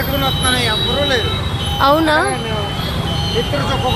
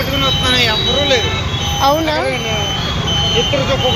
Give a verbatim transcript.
అవునా?